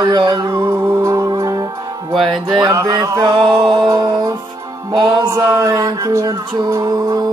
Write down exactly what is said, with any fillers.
When they are both, Mother and